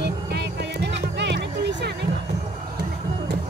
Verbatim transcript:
Kayak kayaknya ada tulisan ya.